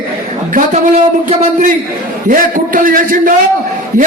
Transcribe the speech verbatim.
గతంలో ముఖ్యమంత్రి ఏ కుట్రలు చేసిండో